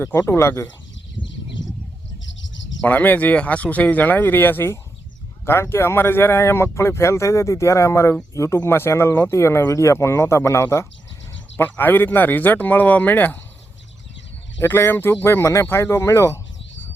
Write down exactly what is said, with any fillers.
ખોટું લાગે, પણ અમે જે સાચું છે એ જણાવી રહ્યા છીએ. કારણ કે અમારે જ્યારે અહીંયા મગફળી ફેલ થઈ જતી ત્યારે અમારે યુટ્યુબમાં ચેનલ નહોતી અને વિડીયા પણ નહોતા બનાવતા, પણ આવી રીતના રિઝલ્ટ મળવા મળ્યા એટલે એમ થયું કે ભાઈ મને ફાયદો મળ્યો